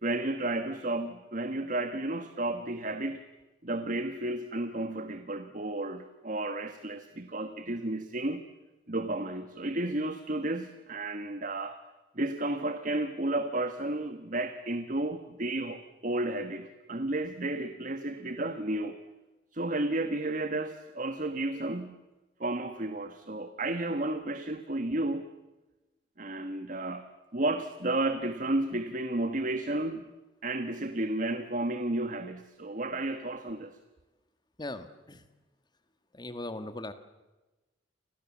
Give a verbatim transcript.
when you try to stop when you try to you know stop the habit, the brain feels uncomfortable, bored or restless because it is missing dopamine, so it is used to this. And uh, discomfort can pull a person back into the old habit unless they replace it with a new. So healthier behavior does also give some form of reward. So I have one question for you. And uh, what's the difference between motivation and discipline when forming new habits? So, what are your thoughts on this? Yeah, thank you for the wonderful